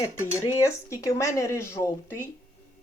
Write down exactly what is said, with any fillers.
Рис, тільки в мене рис жовтий.